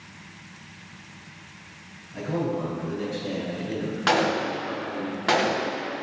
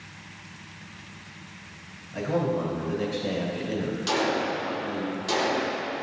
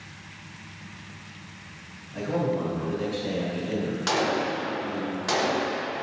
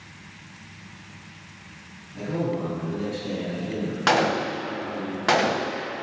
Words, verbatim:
I called upon her the next day after dinner.